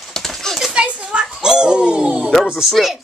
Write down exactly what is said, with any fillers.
His face is like, oh, that was a slip.